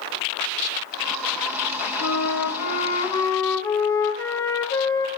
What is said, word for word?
(no speech)